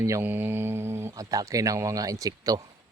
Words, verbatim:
yung atake ng mga insekto.